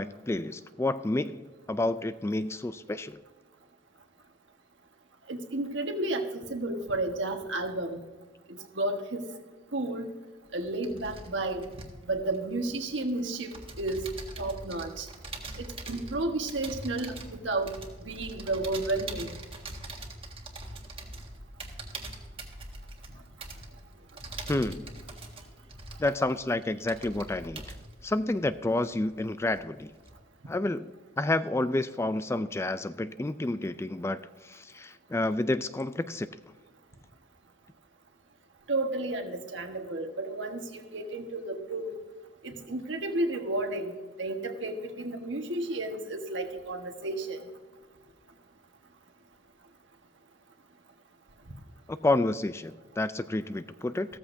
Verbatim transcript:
playlist? What make about it makes so special? It's incredibly accessible for a jazz album. It's got his cool, uh, laid back vibe, but the musicianship is top notch. It's improvisational without being overwhelming. Hmm, that sounds like exactly what I need. Something that draws you in gradually. I will. I have always found some jazz a bit intimidating, but uh, with its complexity. Totally understandable, but once you get into the groove, it's incredibly rewarding. The interplay between the musicians is like a conversation. A conversation. That's a great way to put it.